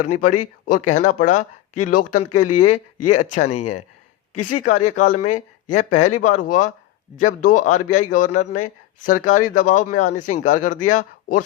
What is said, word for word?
करनी पड़ी और कहना पड़ा कि लोकतंत्र के लिए ये अच्छा नहीं है। किसी कार्यकाल में यह पहली बार हुआ जब दो आरबीआई गवर्नर ने सरकारी दबाव में आने से इनकार कर दिया और